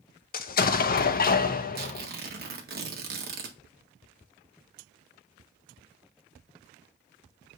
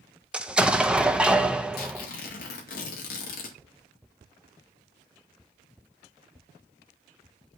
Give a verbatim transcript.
(no speech)